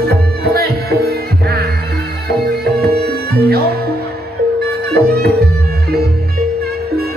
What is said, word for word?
(no speech)